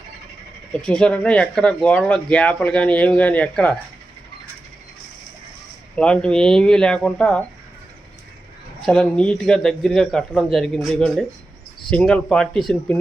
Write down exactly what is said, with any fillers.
చూసారంటే ఎక్కడ గోడల గ్యాప్లు కానీ ఏమి కానీ ఎక్కడ అలాంటివి ఏమీ లేకుండా చాలా నీట్గా దగ్గరగా కట్టడం జరిగింది. ఇదిగోండి సింగిల్ పార్టీషన్ పిన్